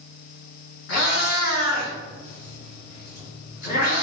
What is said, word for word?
(no speech)